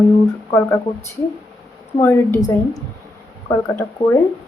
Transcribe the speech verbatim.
ময়ূর কলকা করছি, ময়ূরের ডিজাইন কলকাটা করে